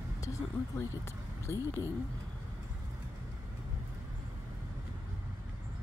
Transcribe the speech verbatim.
It doesn't look like it's bleeding.